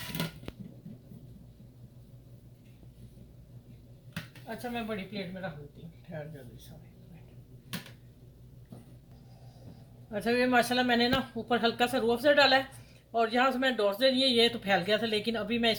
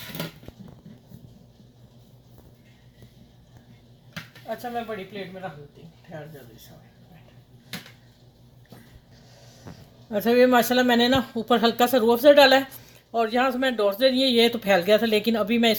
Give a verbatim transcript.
अच्छा मैं बड़ी प्लेट में रख देती हूँ, ठहर जल्दी से। अच्छा ये माशाल्लाह मैंने ना ऊपर हल्का सा रूह अफ़ज़ा डाला है और यहाँ से मैं डोस दे रही है, ये तो फैल गया था लेकिन अभी मैं